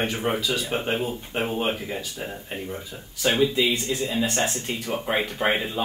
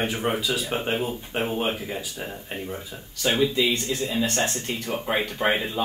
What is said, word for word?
range of rotors, yeah. but they will they will work against uh, any rotor. So with these, is it a necessity to upgrade to braided line?